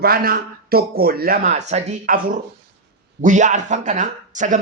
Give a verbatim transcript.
Bana tokko lama sadi afur guyyaa arfan kana sagam